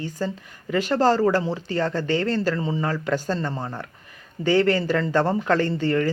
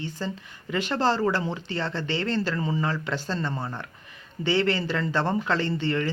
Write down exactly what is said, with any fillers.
ஈசன் ரிஷபாரூட மூர்த்தியாக தேவேந்திரன் முன்னால் பிரசன்னமானார். தேவேந்திரன் தவம் கலைந்து எழுந்து